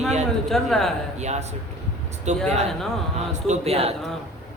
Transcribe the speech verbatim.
चल रहा है। यहाँ से स्तूप है ना, स्तूप